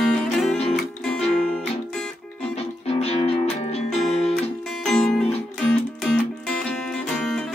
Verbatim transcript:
(no speech)